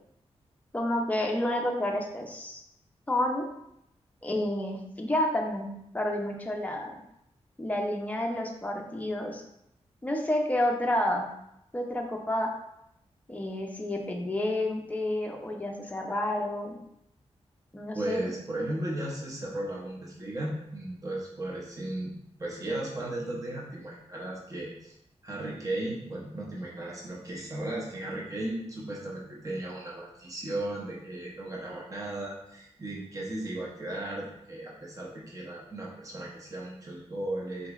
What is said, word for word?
Como que lo único que ahora es son, eh, ya también perdí mucho la, la línea de los partidos. No sé qué otra, qué otra copa eh, sigue pendiente o ya se cerraron. No sé. Pues, por ejemplo, ya se cerró la Bundesliga, entonces, pues, sin- pues si eras fan del Tottenham, te imaginarás que Harry Kane, bueno, no te imaginarás, sino que sabrás que Harry Kane supuestamente tenía una maldición de que no ganaba nada y de que así se iba a quedar, de que a pesar de que era una persona que hacía muchos goles,